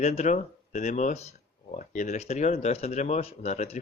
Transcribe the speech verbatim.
Dentro tenemos, o aquí en el exterior, entonces tendremos una retribución